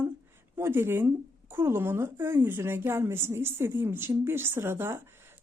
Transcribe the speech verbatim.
Modelin kurulumunu ön yüzüne gelmesini istediğim için bir sırada